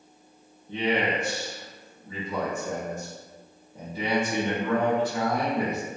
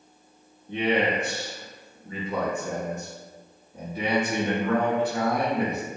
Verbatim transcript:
"Yes," replied Sadness, "and dancing in ragtime is the